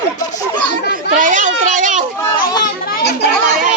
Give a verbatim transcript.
Trial, trial.